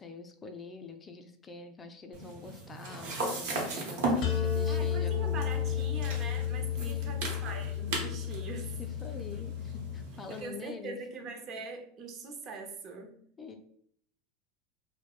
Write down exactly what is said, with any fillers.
Daí eu escolhi ali o que que eles querem, que eu acho que eles vão gostar, o que eles não gostam, já É, deixei já coisinha com baratinha, né, mas que satisfaz os bichinhos. Isso aí. Eu Falando tenho neles certeza que vai ser um sucesso. E